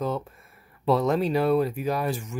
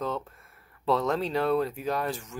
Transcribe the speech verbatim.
up. But let me know if you guys really